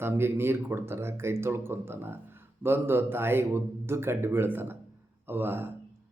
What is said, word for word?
ತಮ್ಮಿಗೆ ನೀರು ಕೊಡ್ತಾರೆ, ಕೈ ತೊಳ್ಕೊತಾನೆ, ಬಂದು ತಾಯಿಗೆ ಉದ್ದಕ್ಕೆ ಅಡ್ಡ ಬೀಳ್ತಾನೆ. ಅವ್ವ